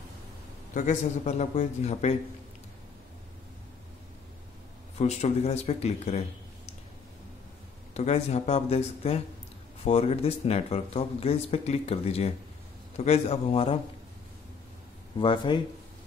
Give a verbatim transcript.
तो कैसे सबसे पहले आपको यहाँ पे फुल स्टॉप दिख रहा है, इस पर क्लिक करें। तो गाइज यहाँ पे आप देख सकते हैं फॉरगेट दिस नेटवर्क, तो आप गाइज इस पर क्लिक कर दीजिए। तो गाइज अब हमारा वाईफाई